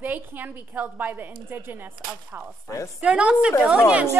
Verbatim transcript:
they can be killed by the indigenous of Palestine. Yes. They're not Ooh, civilians.